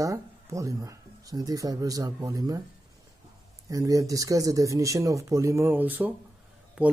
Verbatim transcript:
are polymer. Synthetic fibers are polymer. And we have discussed the definition of polymer also.